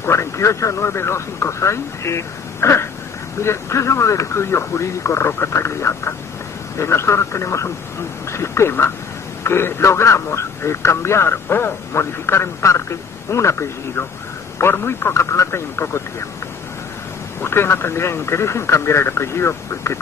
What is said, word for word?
cuatro ocho nueve dos cinco seis. Sí. Mire, yo llamo del estudio jurídico Roca Tagliata. Eh, nosotros tenemos un, un sistema que logramos eh, cambiar o modificar en parte un apellido por muy poca plata y en poco tiempo. ¿Ustedes no tendrían interés en cambiar el apellido que